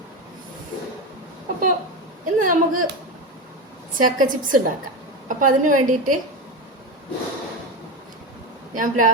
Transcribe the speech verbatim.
അപ്പോൾ ഇന്ന് നമുക്ക് ചക്ക ചിപ്സ് ഉണ്ടാക്കാം. അപ്പോൾ അതിന് വേണ്ടിയിട്ട് ഞാൻ